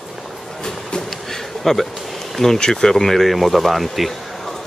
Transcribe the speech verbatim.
Vabbè, non ci fermeremo davanti